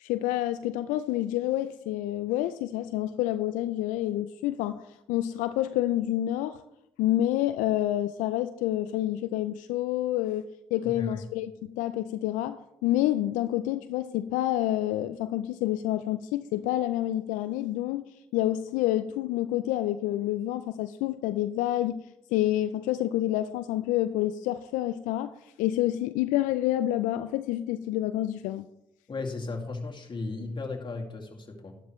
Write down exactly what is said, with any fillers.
Je sais pas ce que t'en penses, mais je dirais ouais que c'est ouais, c'est ça, c'est entre la Bretagne, je dirais, et le sud. Enfin, on se rapproche quand même du nord, mais euh, ça reste. euh, Enfin, il fait quand même chaud, euh, il y a quand Ouais, même un ouais. soleil qui tape, et cetera. Mais d'un côté, tu vois, c'est pas. euh, Enfin, comme tu dis, c'est l'océan Atlantique, c'est pas la mer Méditerranée, donc il y a aussi euh, tout le côté avec euh, le vent. Enfin, ça souffle, t'as des vagues. C'est, enfin, tu vois, c'est le côté de la France un peu euh, pour les surfeurs, et cetera. Et c'est aussi hyper agréable là-bas. En fait, c'est juste des styles de vacances différents. Ouais, c'est ça. Franchement, je suis hyper d'accord avec toi sur ce point.